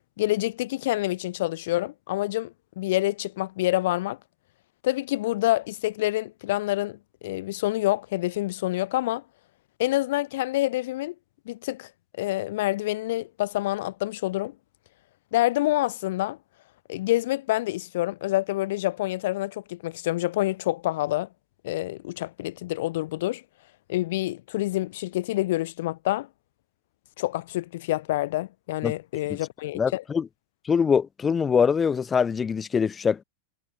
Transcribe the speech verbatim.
Gelecekteki kendim için çalışıyorum. Amacım bir yere çıkmak, bir yere varmak. Tabii ki burada isteklerin, planların e, bir sonu yok, hedefin bir sonu yok ama en azından kendi hedefimin bir tık e, merdivenini, basamağını atlamış olurum. Derdim o aslında. E, Gezmek ben de istiyorum. Özellikle böyle Japonya tarafına çok gitmek istiyorum. Japonya çok pahalı. E, uçak biletidir, odur budur. E, bir turizm şirketiyle görüştüm hatta. Çok absürt bir fiyat verdi. Nasıl Yani e, Japonya için. gitmişler? Tur, tur, bu, tur mu bu arada yoksa sadece gidiş geliş uçak?